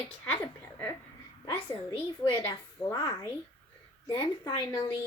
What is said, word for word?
a caterpillar, that's a leaf with a fly, then finally